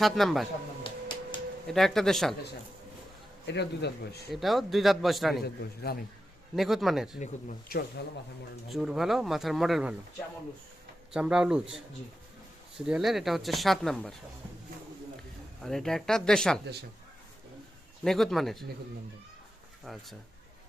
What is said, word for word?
সাত নাম্বার। এটা একটা দেশাল, এটাও দুই দাঁত বয়স, এটাও দুই দাঁত বয়স রানী। রানী নিখুঁত মানের, নিখুঁত মান, চুর ভালো, মাথার মডেল ভালো, চুর ভালো, মাথার মডেল ভালো, চামড়াও লুজ। জি সিরিয়ালের এটা হচ্ছে সাত নাম্বার। আর এটা একটা দেশাল, দেশাল নিখুঁত মানের, নিখুঁত মানের। আচ্ছা